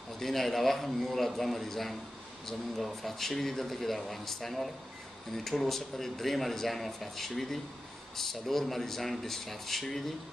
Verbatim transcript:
او دین علاوه هم نور دوه مریضان زمونږ وفات شوي دي دلته کې د افغانستان والا یعنی ټول اوسه پرې درې مریضان وفات شوي دي څلور مریضان ډسچارج شوي دي